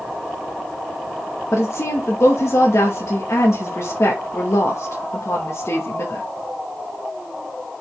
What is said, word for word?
But it seemed that both his audacity and his respect were lost upon Miss Daisy Miller.